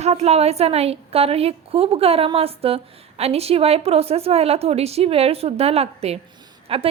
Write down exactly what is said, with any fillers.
हात लावायचा नाही, कारण हे खूप गरम असतं आणि शिवाय प्रोसेस व्हायला थोडीशी वेळसुद्धा लागते. आता